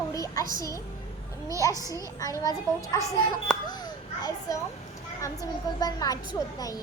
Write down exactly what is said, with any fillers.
एवढी अशी, मी अशी आणि माझं पाऊच असं. असं आमचं बिलकुल पण मॅच होत नाही